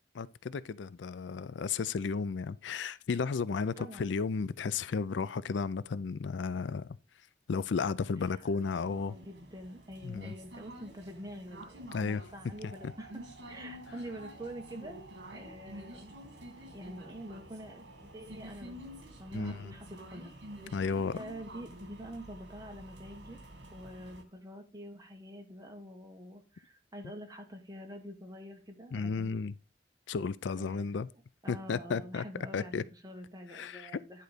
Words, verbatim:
بعد كده كده ده أساس اليوم يعني. في لحظة معينة طب في اه. اليوم بتحس فيها براحة كده عامة، آه، لو في القعدة في البلكونة أو. اه جدا، ايوه مم. ايوه، انت بص انت في دماغي دلوقتي. أيوه. بص عندي بلك... عندي بلكونه كده. آه يعني ايه بلكونه دي هي انا بس، فاهمه مم. المساحه دي كلها. أيوه. آه دي دي بقى مظبطاها على مزاجي وديكوراتي وحاجات بقى و... وعايزه اقول لك حاطه فيها راديو صغير كده عادي. مم. شغل بتاع زمان ده. اه اه بحب قوي على أيوه. الشغل بتاع زمان ده.